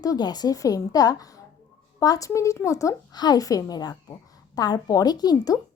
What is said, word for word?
তো গ্যাসের ফ্লেমটা পাঁচ মিনিট মতন হাই ফ্লেমে রাখবো। তারপরে কিন্তু